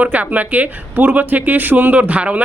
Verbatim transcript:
আপনাকে পূর্ব থেকে সুন্দর ধারণা